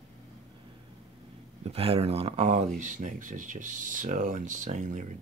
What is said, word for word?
The pattern on all these snakes is just so insanely